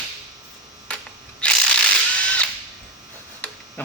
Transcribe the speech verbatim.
เอา